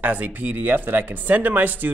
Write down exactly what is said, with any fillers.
as a P D F that I can send to my students